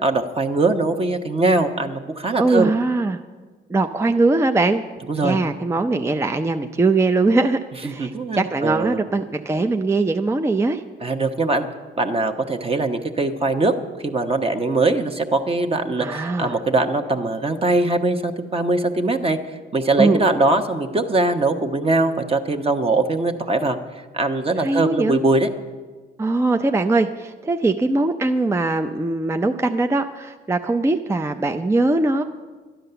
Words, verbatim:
Ờ, đọt khoai ngứa nấu với, a, canh ngao, ăn nó cũng khá là Ừ thơm. ha, đọt khoai ngứa hả bạn? Đúng rồi. Chà, cái món này nghe lạ nha, mình chưa nghe luôn á. Chắc là Ờ. ngon đó, được bạn bạn kể mình nghe về cái món này với. À, được nha bạn. Bạn, à, có thể thấy là những cái cây khoai nước khi mà nó đẻ nhánh mới nó sẽ có cái đoạn, à, À. một cái đoạn nó tầm, à, gang tay hai mươi xăng-ti ba mươi xăng-ti-mét này. Mình sẽ lấy cái Ừm. đoạn đó xong mình tước ra nấu cùng với ngao và cho thêm rau ngổ với miếng tỏi vào, ăn rất là Hay quá thơm, nó vậy! bùi bùi đấy. Ồ, thế bạn ơi, thế thì cái món ăn mà, ừm, mà nấu canh đó đó, là không biết là bạn nhớ nó